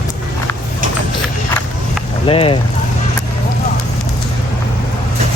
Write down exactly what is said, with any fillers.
เลย